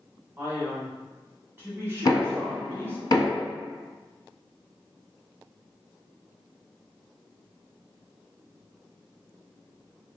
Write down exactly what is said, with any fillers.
I um, to be sure, Socrates.